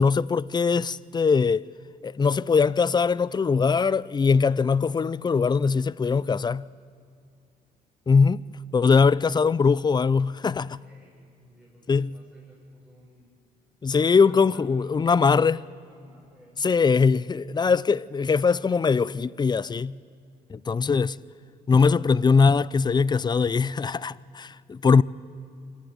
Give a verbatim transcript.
No sé por qué este, eh, no se podían casar en otro lugar y en Catemaco fue el único lugar donde sí se pudieron casar. Ujú. Los debe haber casado un brujo o algo. Sí, sí, un, conju- un amarre. Sí, nada, es que el jefe es como medio hippie y así. Entonces, no me sorprendió nada que se haya casado ahí. Por